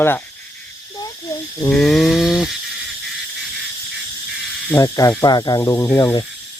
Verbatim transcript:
ล่ะอืมมากลางป่ากลางดงเที่ยงเลย